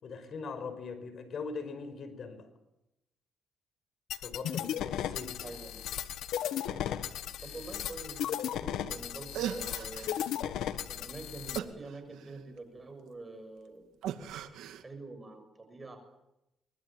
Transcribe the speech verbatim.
وداخلين على الربيع بيبقى الجو ده جميل جدا بقى في فترة الصيف. طب والله كويس. الأماكن في أماكن فيها بيبقى الجو حلو مع الطبيعة.